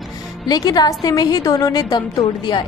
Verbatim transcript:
लेकिन रास्ते में ही दोनों ने दम तोड़ दिया।